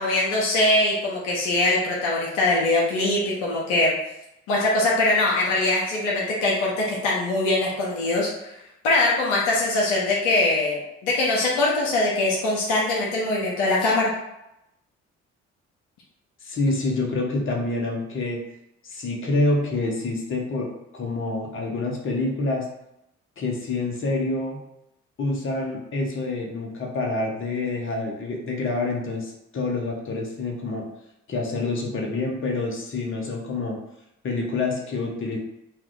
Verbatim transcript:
moviéndose y como que sí es el protagonista del videoclip y como que muestra cosas, pero no, en realidad es simplemente que hay cortes que están muy bien escondidos para dar como esta sensación de que, de que no se corta, o sea, de que es constantemente el movimiento de la cámara. Sí, sí, yo creo que también, aunque sí creo que existe por, como algunas películas que sí en serio usan eso de nunca parar de dejar de, de grabar, entonces todos los actores tienen como que hacerlo súper bien, pero sí no son como películas que utilizan